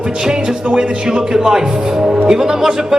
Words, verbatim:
It changes the way that you look at life. І вона може